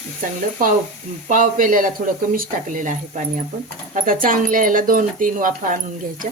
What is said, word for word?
चांगलं पाव पाव पेल्याला थोडं कमीच टाकलेलं आहे पाणी आपण. आता चांगल्या ह्याला दोन तीन वाफा आणून घ्यायच्या.